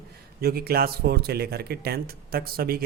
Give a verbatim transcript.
जो कि class four से लेकर के टेंथ तक सभी के